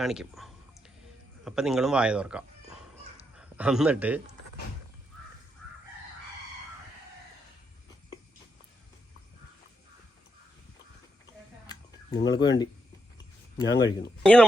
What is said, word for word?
കാണിക്കും. അപ്പം നിങ്ങളും വായ തുറക്കാം. എന്നിട്ട് നിങ്ങൾക്ക് വേണ്ടി ഞാൻ കഴിക്കുന്നു.